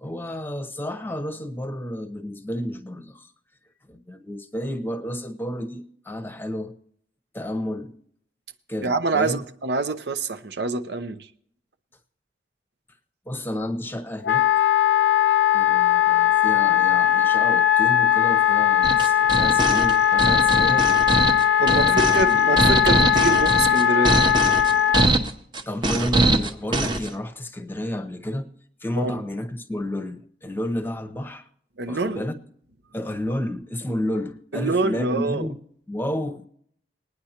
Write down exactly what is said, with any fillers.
هو الصراحة راس البر بالنسبة لي مش برزخ. يعني بالنسبة لي بر- راس البر دي قعدة حلوة، تأمل يا كده، عم انا عايز فاهم. أت... انا عايز اتفسح مش عايز اتامل. بص أنا عندي شقة هناك، آه، فيها هي هي شقة أوضتين وكده، وفيها س- فيها سرير فيها تلات سراير. طب ما تفكر ما تفكر تيجي نروح اسكندريه. طب يلا بينا، بقول لك إيه، أنا رحت اسكندرية قبل كده، في اه. مطعم هناك اسمه اللول. اللول ده على البحر، واخد اللول. بالك. آه، اللول اسمه اللول، ألف اللول لام اه. ميم واو.